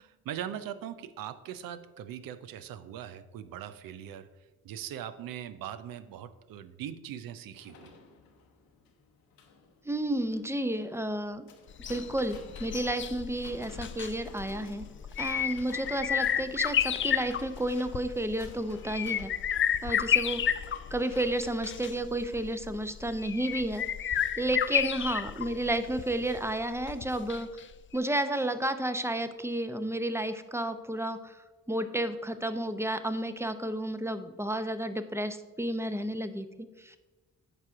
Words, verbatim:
मैं जानना चाहता हूँ कि आपके साथ कभी क्या कुछ ऐसा हुआ है, कोई बड़ा फेलियर जिससे आपने बाद में बहुत अ, डीप चीज़ें सीखी हों? हुँ, जी अ, बिल्कुल, मेरी लाइफ़ में भी ऐसा फेलियर आया है एंड मुझे तो ऐसा लगता है कि शायद सबकी लाइफ़ में कोई ना कोई फेलियर तो होता ही है। अ, जिसे वो कभी फेलियर समझते भी हैं, कोई फेलियर समझता नहीं भी है। लेकिन हाँ, मेरी लाइफ़ में फेलियर आया है जब मुझे ऐसा लगा था शायद कि मेरी लाइफ़ का पूरा मोटिव ख़त्म हो गया, अब मैं क्या करूँ? मतलब बहुत ज़्यादा डिप्रेस्ड भी मैं रहने लगी थी।